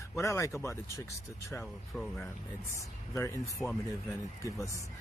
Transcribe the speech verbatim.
What I like about the Tricks to Travel program, it's very informative and it gives us